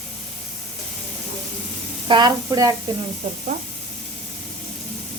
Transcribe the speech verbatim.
ಖಾರದ ಪುಡಿ ಹಾಕ್ತೀನಿ ಒಂದು ಸ್ವಲ್ಪ.